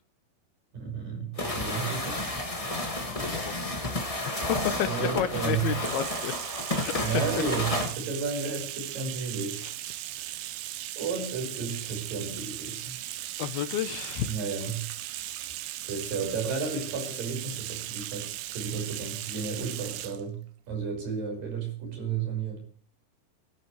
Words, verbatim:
Yavaş Mehmet bastı. Nerede? Hakikaten ben de Türkçen değilim. O Türkçen değilim. Ach, wirklich? Naja. Der hat leider mit fast vergessen, dass das geliefert wird. Die gehen ja Ultra-Aufgabe. Also jetzt sind ja relativ gut saniert.